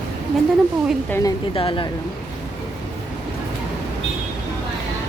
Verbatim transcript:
Ganda ng pong winter, ninety dollars lang.